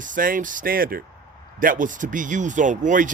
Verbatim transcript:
same standard that was to be used on Roy